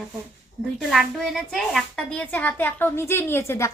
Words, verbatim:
দেখো দুইটা লাড্ডু এনেছে, একটা দিয়েছে হাতে, একটাও নিজেই নিয়েছে। দেখো